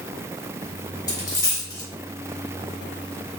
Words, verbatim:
(no speech)